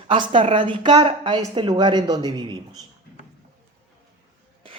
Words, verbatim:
hasta radicar a este lugar en donde vivimos.